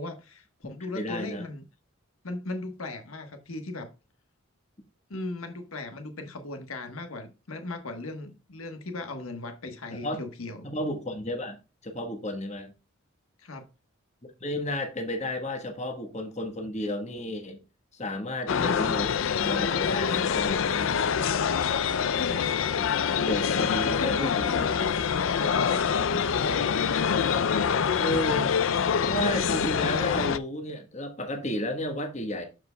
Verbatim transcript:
ว่าผมดูแล้วตัวเลขมันมันมันดูแปลกมากครับพี่ที่แบบอืมมันดูแปลกมันดูเป็นขบวนการมากกว่ามากกว่าเรื่องเรื่องที่ว่าเอาเงินวัดไปใช้เพียวๆเฉพาะบุคคลใช่ป่ะเฉพาะบุคคลใช่ไหมครับไม่น่าเป็นไปได้ว่าเฉพาะบุคคลคนคนเดียวนี่สามารถที่จะดำเนินว่าจริงๆแล้วเรารู้เนี่ยแล้วปกติแล้วเนี่ยวัดใหญ่